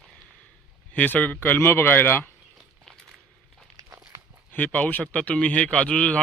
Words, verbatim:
हे सगळं कलम बघायला. हे पाहू शकता तुम्ही, हे काजूचं झाड